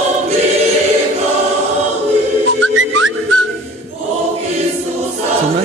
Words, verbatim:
(no speech)